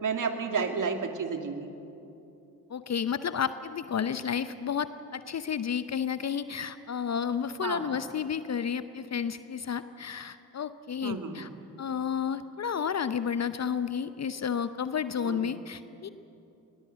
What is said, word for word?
मैंने अपनी जाइ लाइफ़ अच्छे से जी। ओके, मतलब आपने अपनी कॉलेज लाइफ बहुत अच्छे से जी, कहीं न कहीं अ, फुल ऑन हाँ। मस्ती भी करी अपने फ्रेंड्स के साथ। ओके। हुँ, हुँ, अ, हुँ। थोड़ा और आगे बढ़ना चाहूँगी इस कंफर्ट ज़ोन में कि